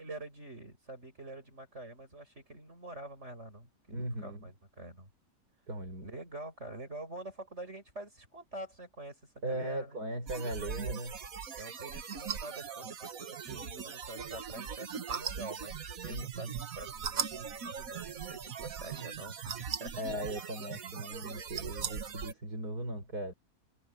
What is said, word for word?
Ele era de. Sabia que ele era de Macaé, mas eu achei que ele não morava mais lá, não. Que ele não ficava mais em Macaé, não. Então, ele... Legal, cara. Legal. O bom da faculdade é que a gente faz esses contatos, né? Conhece essa galera. É, conhece a galera. É um período que no final das contas, depois que eu tive muitas anos atrás, vai ser bem legal, mas perguntar assim pra mim, não gostaria, não. É, eu também acho que não, não queria ver isso de novo, não, cara.